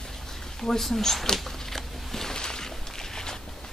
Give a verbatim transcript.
восемь штук.